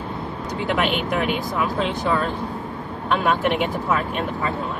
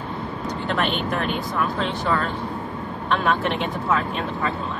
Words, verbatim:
to be there by eight thirty, so I'm pretty sure I'm not going to get to park in the parking lot.